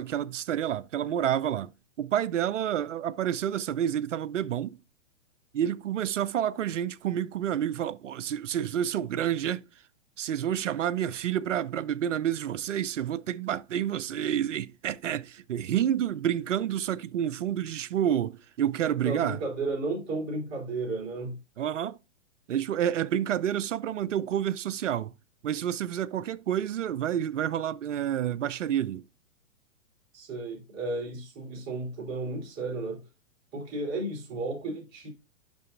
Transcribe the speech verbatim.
que ela estaria lá, porque ela morava lá. O pai dela apareceu dessa vez, ele estava bebão, e ele começou a falar com a gente, comigo, com meu amigo, e falou: pô, vocês vocês dois são grandes, é? Vocês vão chamar a minha filha para para beber na mesa de vocês? Eu vou ter que bater em vocês, hein? Rindo, brincando, só que com um fundo de tipo, eu quero Uma brigar. brincadeira não tão brincadeira, né? Aham. É, tipo, é- é brincadeira só para manter o cover social. Mas se você fizer qualquer coisa, vai, vai rolar é, baixaria ali. Sei. É, isso, isso é um problema muito sério, né? Porque é isso, o álcool ele te